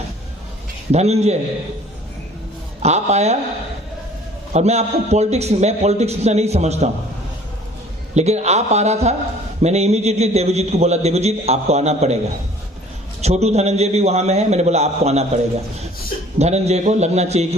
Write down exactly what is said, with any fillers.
धनंजय, आप आया और मैं आपको पॉलिटिक्स मैं पॉलिटिक्स इतना नहीं समझता हूं, लेकिन आप आ रहा था, मैंने इमीडिएटली देवजीत को बोला, देवजीत आपको आना पड़ेगा। छोटू धनंजय भी वहां में है, मैंने बोला आपको आना पड़ेगा। धनंजय को लगना चाहिए कि